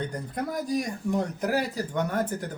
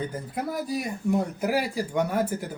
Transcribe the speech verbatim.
День в Канаді, ноль три дванадцяте